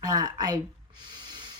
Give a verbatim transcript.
uh, I